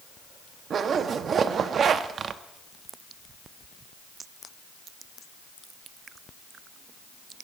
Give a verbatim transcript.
(no speech)